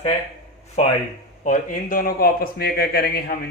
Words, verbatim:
है फाइव, और इन दोनों को आपस में क्या करेंगे हम